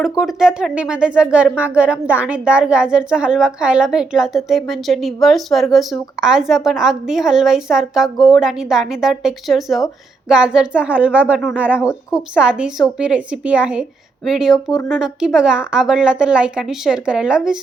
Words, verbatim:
कुडकुडत्या थंडीमध्ये जर गरमागरम दाणेदार गाजरचा हलवा खायला भेटला तर ते म्हणजे निव्वळ स्वर्गसुख। आज आपण अगदी हलवाईसारखा गोड आणि दाणेदार टेक्स्चरसह गाजरचा हलवा बनवणार आहोत। खूप साधी सोपी रेसिपी आहे। व्हिडिओ पूर्ण नक्की बघा। आवडला तर लाईक आणि शेअर करायला विसरू